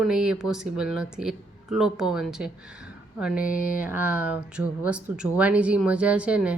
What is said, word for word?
ને એ પોસિબલ નથી, એટલો પવન છે. અને આ જો વસ્તુ જોવાની જે મજા છે ને